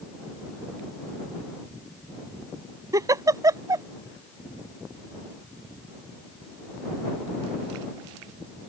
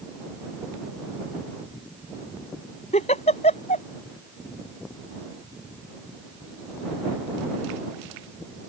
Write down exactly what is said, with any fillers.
(no speech)